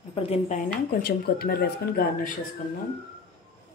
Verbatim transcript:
ఇప్పుడు దీనిపైన కొంచెం కొత్తిమీర వేసుకొని గార్నిష్ చేసుకుందాం.